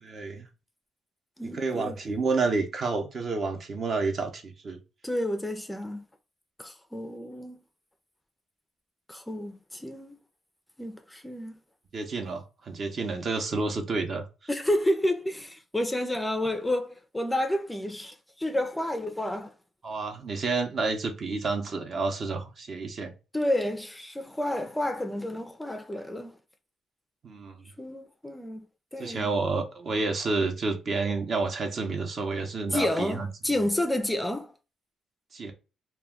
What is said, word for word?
对，你可以往题目那里靠，就是往题目那里找提示。对，我在想，口口径也不是啊。接近了，很接近了，这个思路是对的。我想想啊，我我我拿个笔试着画一画。好啊，你先拿一支笔、一张纸，然后试着写一写。对，是画画可能就能画出来了。嗯。说话。之前我我也是，就别人让我猜字谜的时候，我也是拿笔。景，景色的景。景，